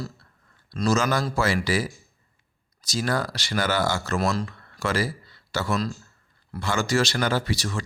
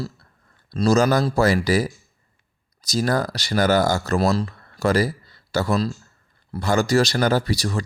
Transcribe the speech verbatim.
নুরানাং পয়েন্টে চীনা সেনারা আক্রমণ করে তখন ভারতীয় সেনারা পিছু হটে